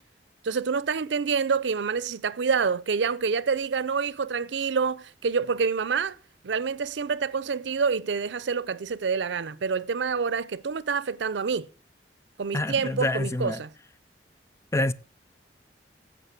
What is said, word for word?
Entonces tú no estás entendiendo que mi mamá necesita cuidado, que ella, aunque ella te diga, no, hijo, tranquilo, que yo, porque mi mamá realmente siempre te ha consentido y te deja hacer lo que a ti se te dé la gana. Pero el tema de ahora es que tú me estás afectando a mí, con mis Ah, o tiempos, sea, con mis encima, cosas.